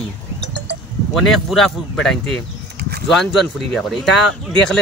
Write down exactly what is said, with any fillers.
অনেক বুড়া বেড়াইতে জোয়ান জোয়ান ফুরি বিয়া করে এটা দেখলে